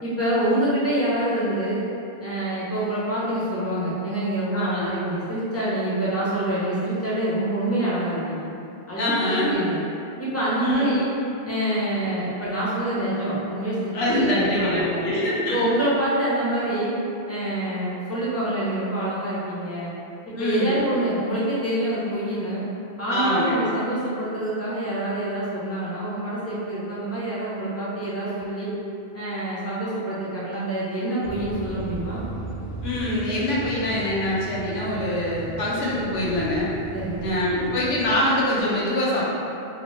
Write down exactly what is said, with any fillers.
இப்ப உங்ககிட்ட யாராவது வந்து அ இப்ப உங்கள பார்த்துட்டு சொல்லுவாங்க. "ஏங்க நீங்க ரொம்ப ஆ. அழகா இருக்கீங்க. சிரிச்சாலே" இப்ப நான் சொல்றேன். "நீங்க சிரிச்சாலே ரொம்ப உண்மையிலே அழகா இருக்கீங்க. அழகா ஆஹ. இருக்கீங்க." இப்ப அந்த ம். மாரி அ இப்ப நான் சொல்றது நெஜம். உண்மையிலே சிரிச்சாலே அது ரொம்ப நன்றிங்க, அழகா நன்றிங்க. இருக்கீங்க. இப்போ உங்கள பார்த்து அந்த மாரி அ சொல்லிப்பாங்கல்ல, "நீங்க ரொம்ப அழகா இருக்கீங்க." இப்ப ம். ஏதாவது ஒண்ணு உங்களுக்கே தெரியும் அது பொய்யின்னு. ஆனாலும் ஆமாங்க. உங்கள சந்தோஷப்படுத்துறதுக்காக யாராவது ஏதாவது சொன்னாங்கன்னா, உங்க மனசு எப்படி இருக்கும்? அந்த மாரி யாராவது உங்கள பார்த்து ஏதாவது சொல்லி அ சந்தோஷப்படுத்தியிருக்காங்களா? அந்த அது என்ன பொய்ன்னு சொல்ல முடியுமா? ம். என்ன பொய்னா என்னென்னாச்சு அப்டின்னா, ஒரு ஃபங்ஷனுக்கு போயிருந்தேங்க. சரிங்க. அ போயிட்டு நான் வந்து கொஞ்சம் மெதுவா சாப்